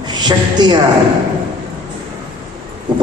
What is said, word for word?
ಶಕ್ತಿಯ